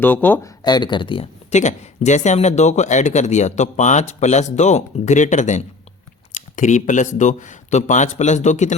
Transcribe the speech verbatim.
दो को ऐड कर दिया, ठीक है। जैसे हमने दो को ऐड कर दिया तो पाँच प्लस दो ग्रेटर देन थ्री प्लस दो, तो पाँच प्लस दो कितना